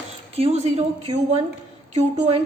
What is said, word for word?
Q zero, Q one, Q two and